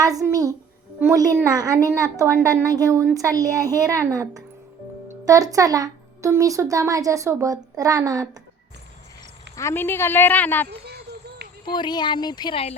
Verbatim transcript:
आज मी मुलींना आणि नातवंडांना घेऊन चालली आहे रानात. तर चला तुम्ही सुद्धा माझ्यासोबत रानात. आम्ही निघालोय रानात पोरी आम्ही फिरायला.